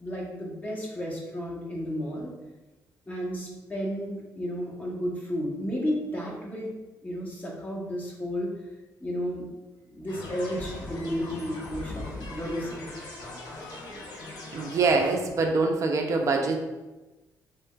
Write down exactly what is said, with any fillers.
like the best restaurant in the mall and spend, you know, on good food. Maybe that will, you know, suck out this whole, you know, this urge in me to go shopping. What do you say? Yes, but don't forget your budget